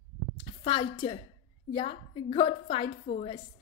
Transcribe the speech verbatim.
fighter. Yeah, God fight for us.